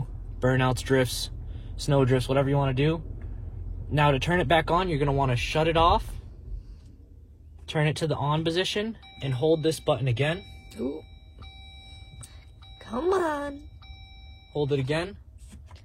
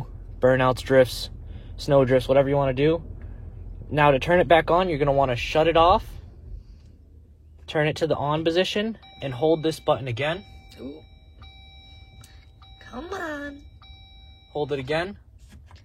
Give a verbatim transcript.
burnouts, drifts, snow drifts, whatever you want to do. Now to turn it back on, you're going to want to shut it off, turn it to the on position, and hold this button again. Ooh. Come on. Hold it again.